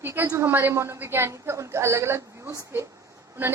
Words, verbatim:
ठीक है। जो हमारे मनोविज्ञानी थे उनके अलग अलग व्यूज थे,